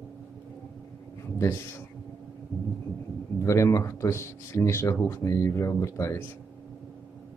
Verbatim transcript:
Десь дверима хтось сильніше гупне і вже обертається.